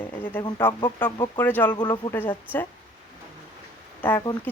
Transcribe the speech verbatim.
এই যে দেখুন টকবক টকবক করে জলগুলো ফুটে যাচ্ছে। তা এখন